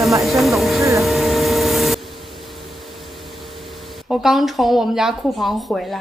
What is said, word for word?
满身都是啊！我刚从我们家库房回来。